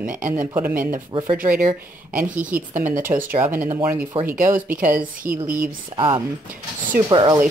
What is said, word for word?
and then put them in the refrigerator, and he heats them in the toaster oven in the morning before he goes, because he leaves um, super early